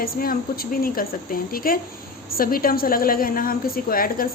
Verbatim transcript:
इसमें हम कुछ भी नहीं कर सकते हैं, ठीक है। सभी टर्म्स अलग अलग है, ना हम किसी को ऐड कर